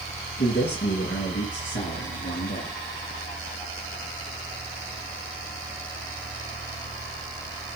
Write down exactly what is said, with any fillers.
To this we will reach silent one day.